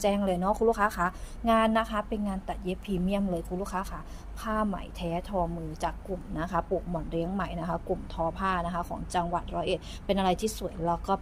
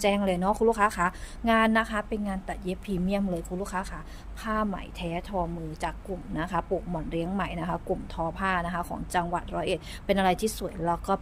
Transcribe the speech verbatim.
แจ้งเลยเนาะคุณลูกค้าคะงานนะคะเป็นงานตัดเย็บพรีเมียมเลยคุณลูกค้าค่ะผ้าไหมแท้ทอมือจากกลุ่มนะคะปลูกหม่อนเลี้ยงไหมนะคะกลุ่มทอผ้านะคะของจังหวัดร้อยเอ็ดเป็นอะไรที่สวยแล้วก็